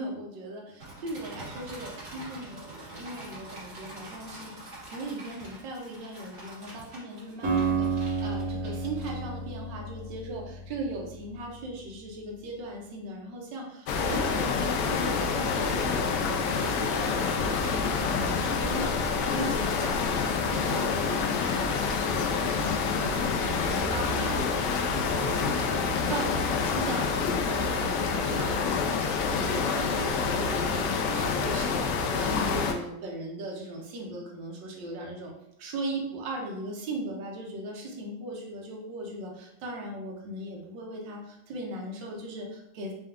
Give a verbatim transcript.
我觉得对我来说是有听说没有，因为我感觉好像是可以跟你在位恋人，然后到后面就是慢慢的呃这个心态上的变化，就是接受这个友情它确实是这个阶段性的。然后像性格可能说是有点那种说一不二的一个性格吧，就觉得事情过去了就过去了，当然我可能也不会为他特别难受，就是给